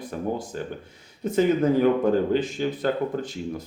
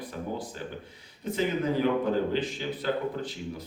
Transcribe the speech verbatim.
самого себе. І це віддання його перевищує всяку причинність.